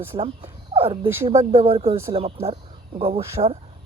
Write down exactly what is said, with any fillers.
করেছিলাম, আর বেশিরভাগ ব্যবহার করেছিলাম আপনার গোবর সার